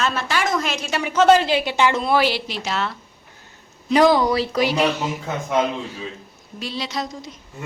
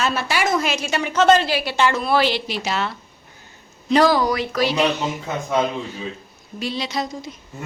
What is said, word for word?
આમાં તાળું હે એટલે તમને ખબર જ હોય કે તાળું હોય એટલી તા ન હોય કોઈ કઈ પંખા ચાલુ જ હોય બિલ ને થાવતું તે